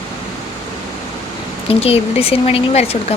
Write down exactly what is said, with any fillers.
എനിക്ക് ഏത് ഡിസൈൻ വേണമെങ്കിലും വരച്ചു കൊടുക്കാം.